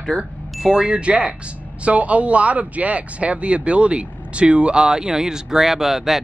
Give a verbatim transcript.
for your jacks. So a lot of jacks have the ability to, uh, you know, you just grab a, that